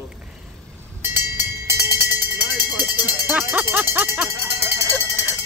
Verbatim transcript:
Nice one, sir. Nice one.